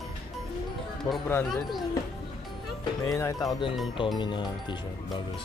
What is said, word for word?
Puro branded. May nakita ko dun yung Tommy na t-shirt bago